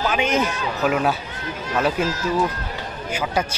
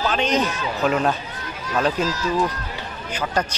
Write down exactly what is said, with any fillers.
পারে, হলো না। ভালো কিন্তু শটটা